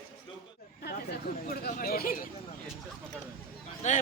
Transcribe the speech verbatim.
खूप